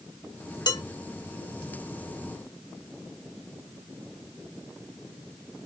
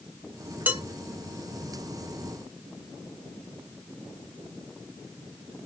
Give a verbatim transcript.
(no speech)